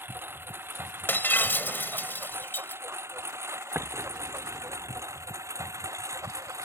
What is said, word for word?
(no speech)